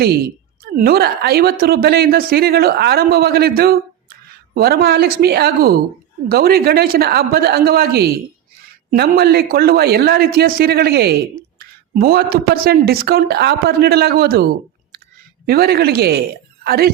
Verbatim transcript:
ನೂರ ಐವತ್ತು ರು ಬೆಲೆಯಿಂದ ಸೀರೆಗಳು ಆರಂಭವಾಗಲಿದ್ದು, ವರಮಹಾಲಕ್ಷ್ಮಿ ಹಾಗೂ ಗೌರಿ ಗಣೇಶನ ಹಬ್ಬದ ಅಂಗವಾಗಿ ನಮ್ಮಲ್ಲಿ ಕೊಳ್ಳುವ ಎಲ್ಲ ರೀತಿಯ ಸೀರೆಗಳಿಗೆ ಮೂವತ್ತು ಪರ್ಸೆಂಟ್ ಡಿಸ್ಕೌಂಟ್ ಆಫರ್ ನೀಡಲಾಗುವುದು. ವಿವರಗಳಿಗೆ ಹರೀಶ್